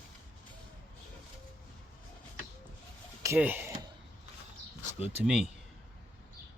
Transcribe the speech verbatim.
Okay, it's good to me.